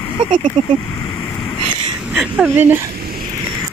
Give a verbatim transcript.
Sabi na.